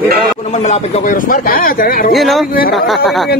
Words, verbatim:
Ako naman malapit ka kay Rosmar. Ah, yun o.